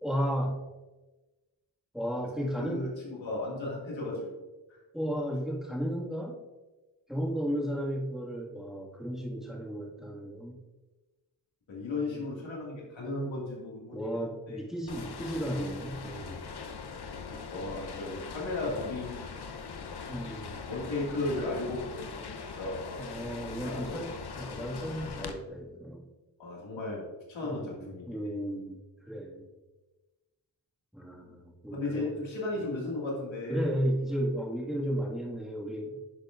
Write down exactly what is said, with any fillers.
와, 와, 그게 가능, 그 친구가 완전 핫해져가지고. 와, 이게 가능한가? 경험도 없는 사람이 그거를, 와, 그런 식으로 촬영을 했다는 건, 그러니까 이런 식으로 촬영하는 게 가능한 건지도 와, 모르겠는데, 믿기지, 믿기지가 않네. 와, 그 카메라 무빙 음, 원테이크를 알고 있어요. 어, 이건 좀 써, 많이 써봐야겠다, 이거. 아, 정말 추천하는 작품이에요. 음, 그래. 아, 아, 근데 이제 그렇구나. 좀 시간이 좀 늦은 것 같은데, 그래, 이제 막 얘기를 좀 많이 했네. 우리